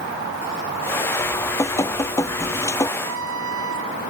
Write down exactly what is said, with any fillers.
(no speech)